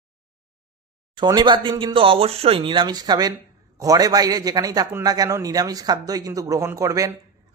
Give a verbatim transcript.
শনিবার দিন কিন্তু অবশ্যই নিরামিষ খাবেন। ঘরে বাইরে যেখানেই থাকুন না কেন নিরামিষ খাদ্যই কিন্তু গ্রহণ করবেন।